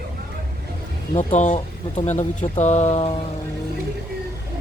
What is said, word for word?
No to, no to mianowicie ta